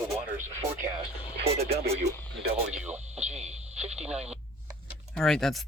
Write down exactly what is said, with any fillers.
Waters forecast for the W W G fifty-nine. All right, that's